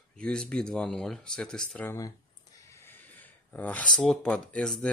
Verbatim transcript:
ю эс би два ноль с этой стороны. Слот под эс ди